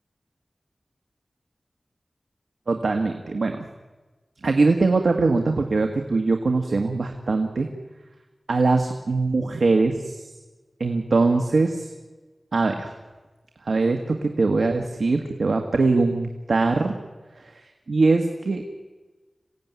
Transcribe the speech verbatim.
Totalmente. Bueno, aquí les tengo otra pregunta porque veo que tú y yo conocemos bastante a las mujeres. Entonces, a ver, a ver esto que te voy a decir, que te voy a preguntar. Y es que